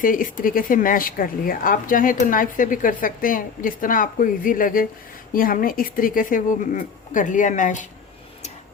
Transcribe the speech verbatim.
से इस तरीके से मैश कर लिया। आप चाहें तो नाइफ से भी कर सकते हैं, जिस तरह आपको इजी लगे। ये हमने इस तरीके से वो कर लिया मैश।